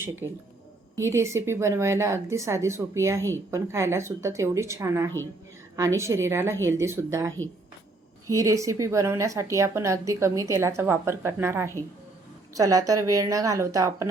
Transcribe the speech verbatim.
शिकेल। ही रेसिपी बनवायला अगदी साधी सोपी आहे, पण खायला सुद्धा तेवढी छान आहे आणि शरीराला हेल्दी सुद्धा आहे। ही रेसिपी बनवण्यासाठी आपण अगदी कमी तेलाचा वापर करणार आहे। चला तर वेळ न घालवता आपण